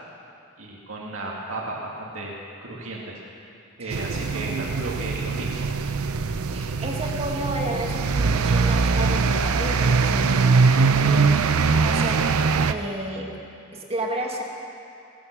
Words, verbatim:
y con una papa bastante crujientes. Eh, así que calculo que kimchi. Ese pollo, la verdad es que me suena bastante interesante. Eh, hacer, eh, la brasa